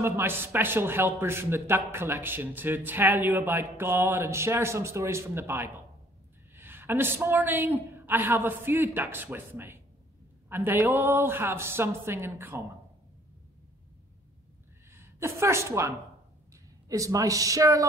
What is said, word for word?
of my special helpers from the Duck Collection to tell you about God and share some stories from the Bible. And this morning I have a few ducks with me, and they all have something in common. The first one is my Sherlock